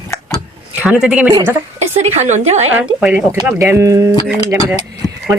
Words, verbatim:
खानु त्यतिकै मिठो हुन्छ त यसरी खानुहुन्छ है आन्टी पहिले ओके ड्याम ड्याम